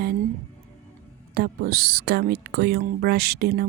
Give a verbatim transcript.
Tapos gamit ko yung brush din ng